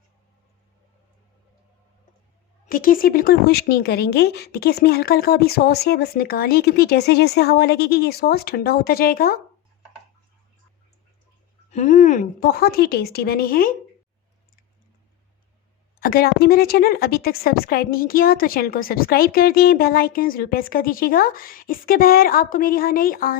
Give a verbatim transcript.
देखिए इसे बिल्कुल खुश्क नहीं करेंगे। देखिए इसमें हल्का हल्का अभी सॉस है, बस निकालिए क्योंकि जैसे जैसे हवा लगेगी ये सॉस ठंडा होता जाएगा। हम्म बहुत ही टेस्टी बने हैं। अगर आपने मेरा चैनल अभी तक सब्सक्राइब नहीं किया तो चैनल को सब्सक्राइब कर दें, बेल आइकन जरूर प्रेस कर दीजिएगा। इसके बगैर आपको मेरी हर नई